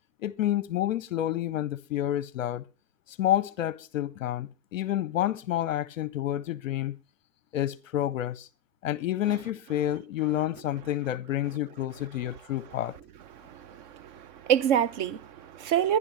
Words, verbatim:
It means moving slowly when the fear is loud. Small steps still count. Even one small action towards your dream is progress. And even if you fail, you learn something that brings you closer to your true path. Exactly. Failure